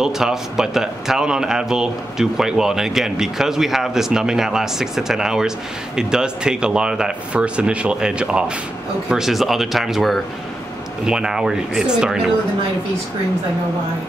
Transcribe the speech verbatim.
A little tough, but the Tylenol and Advil do quite well. And again, because we have this numbing that lasts six to ten hours, it does take a lot of that first initial edge off. Okay. Versus other times where one hour it's so starting to work. So in the middle of the night, if he screams, I know why.